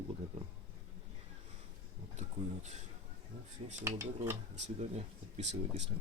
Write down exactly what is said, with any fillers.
Вот это. Вот такой вот. Ну, всем всего доброго. До свидания. Подписывайтесь на